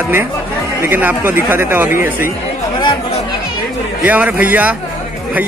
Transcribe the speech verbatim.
में, लेकिन आपको दिखा देता हूँ अभी ऐसे ही। ये हमारे भैया